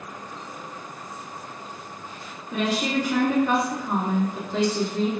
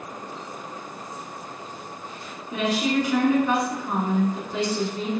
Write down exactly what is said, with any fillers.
And as she returned across the common, the place was beautiful.